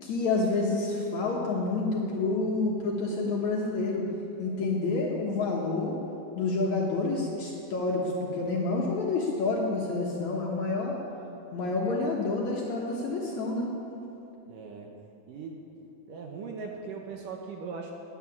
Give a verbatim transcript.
que às vezes falta muito pro, pro torcedor brasileiro entender o valor dos jogadores históricos, porque o Neymar é um jogador histórico na seleção, é o maior, o maior goleador da história da seleção, né? É, e é ruim, né? Porque o pessoal que eu acho